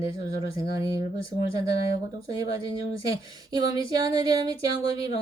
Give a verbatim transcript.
내 스스로 생각하니 일부 승을 산단하여 고독성에 빠진 중생 이번 믿지 않으리라 믿지 않고 비방